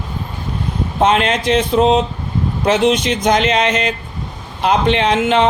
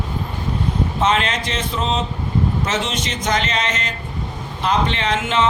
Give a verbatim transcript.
पाण्याचे स्रोत प्रदूषित झाले आहेत. आपले अन्न